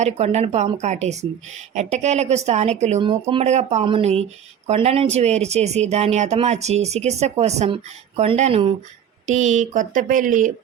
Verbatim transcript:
వారి కొండను పాము కాటేసింది. ఎట్టకేలకు స్థానికులు మూకుమ్మడిగా పాముని కొండ నుంచి వేరు చేసి దాన్ని హతమార్చి చికిత్స కోసం కొండను టీ కొత్తపల్లి